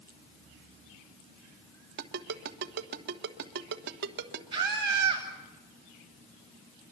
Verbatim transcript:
(no speech)